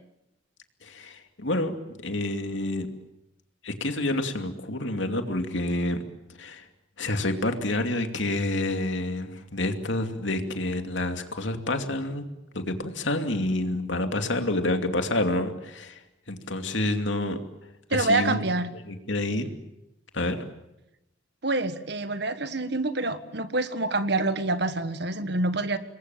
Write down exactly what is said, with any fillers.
Bueno, eh, es que eso ya no se me ocurre, en verdad, porque, o sea, soy partidario de que, de esto, de que las cosas pasan lo que pasan y van a pasar lo que tenga que pasar, ¿no? Entonces, no, Te lo voy a así un cambiar. que quiera ir, a ver, Puedes eh, volver atrás en el tiempo, pero no puedes como cambiar lo que ya ha pasado, ¿sabes? En plan, no podrías